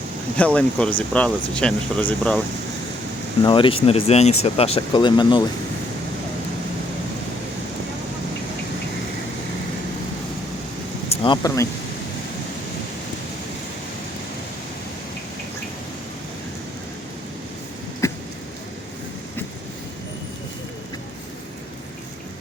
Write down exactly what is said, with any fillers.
Ялинку розібрали, звичайно, що розібрали. Новорічно-різдвяні свята ще коли минули. Оперний.